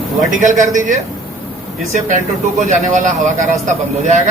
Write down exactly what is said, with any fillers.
Vertical कर दीजिए, इससे पेंटो टू को जाने वाला हवा का रास्ता बंद हो जाएगा।